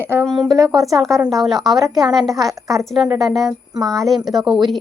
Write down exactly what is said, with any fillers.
മുമ്പിൽ കുറച്ച് ആൾക്കാരുണ്ടാവുമല്ലോ, അവരൊക്കെയാണ് എൻ്റെ കരച്ചിൽ കണ്ടിട്ട് എൻ്റെ മാലയും ഇതൊക്കെ ഊരി